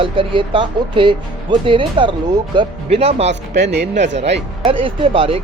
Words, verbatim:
ਗੱਲ ਕਰੀਏ ਤਾਂ ਉੱਥੇ ਵਧੇਰੇ ਤਰ ਲੋਕ ਬਿਨਾਂ ਮਾਸਕ ਪਹਿਨੇ ਨਜ਼ਰ ਆਏ। ਪਰ ਇਸ ਦੇ ਬਾਰੇ